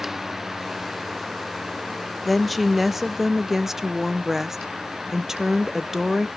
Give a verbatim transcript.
Then she nestled them against her warm breast, and turned adoring